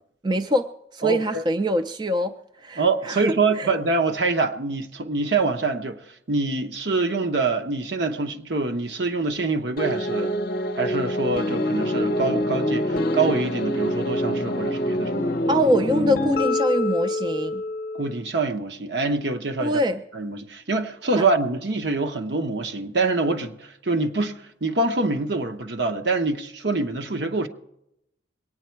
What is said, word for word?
没错，所以它 OK。很有趣哦。哦，所以说不，等下我猜一下，你从你现在往上就你是用的，你现在从就你是用的线性回归还是还是说就可能是高高阶高维一点的，比如说多项式或者是别的什么哦，我用的固定效应模型。固定效应模型？哎，你给我介绍一下固定对，效应模型，因为说实话，你们经济学有很多模型，但是呢，我只就你不说你光说名字我是不知道的，但是你说里面的数学构成。